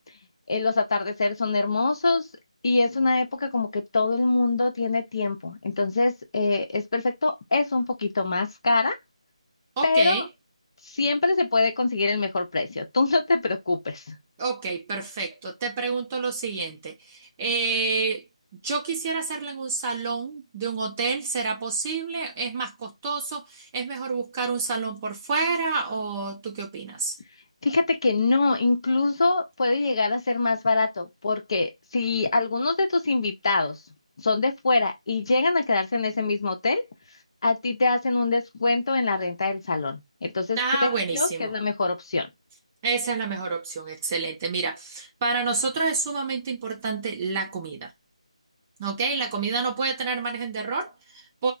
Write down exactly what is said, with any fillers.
Eh, los atardeceres son hermosos y es una época como que todo el mundo tiene tiempo. Entonces, eh, es perfecto. Es un poquito más cara, pero Ok. siempre se puede conseguir el mejor precio. Tú no te preocupes. Ok, perfecto. Te pregunto lo siguiente. Eh, yo quisiera hacerlo en un salón de un hotel. ¿Será posible? ¿Es más costoso? ¿Es mejor buscar un salón por fuera? ¿O tú qué opinas? Fíjate que no, incluso puede llegar a ser más barato, porque si algunos de tus invitados son de fuera y llegan a quedarse en ese mismo hotel, a ti te hacen un descuento en la renta del salón. Entonces, Ah, creo yo que es la buenísimo. mejor opción. Esa es la mejor opción. Excelente. Mira, para nosotros es sumamente importante la comida. ¿Ok? La comida no puede tener margen de error.